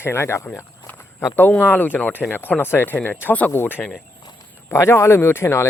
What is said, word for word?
ထင်လိုက်တာခင်ဗျာသုံးငါးလို့ကျွန်တော်ထင်တယ်ခုနှစ်ဆယ်ထင်တယ်၆၉ထင်တယ်ဘာကြောင့်အဲ့လိုမျိုးထင်တာလဲ